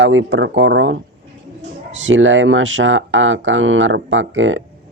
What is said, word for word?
awi perkara silae masya'a kang ngarepake